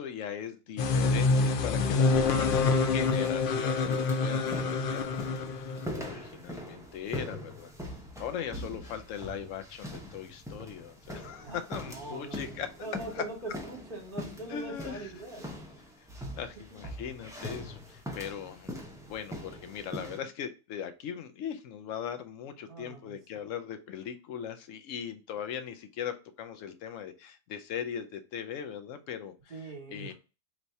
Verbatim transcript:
Ya es diferente para que la generaciones puedan apreciar como originalmente era, ¿verdad? Ahora ya solo falta el live action de Toy Story, o sea, puchica. No, no, que no te escuchen, no, no le vas a dar idea. Ah, imagínate eso, pero bueno, porque mira, la verdad es que de aquí ih, nos va a dar mucho tiempo de aquí hablar de películas y, y todavía ni siquiera tocamos el tema de, de series de T V, ¿verdad? Pero Sí. eh,